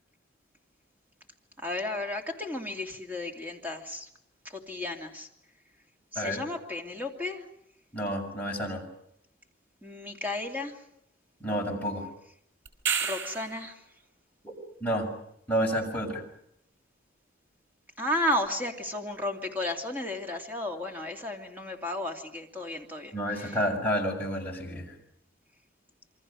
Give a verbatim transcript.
A ver, a ver, acá tengo mi listita de clientas cotidianas. A Se ver. llama Penelope, No, no, esa no. Micaela, No, tampoco. Roxana. No, no, esa fue otra. Ah, o sea que sos un rompecorazones, desgraciado. Bueno, esa me- no me pagó, así que todo bien, todo bien. No, esa estaba, estaba loca igual, así que.